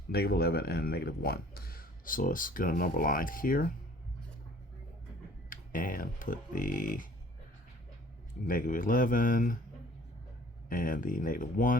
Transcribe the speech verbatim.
negative eleven, and negative one. So let's get a number line here and put the negative eleven and the negative one.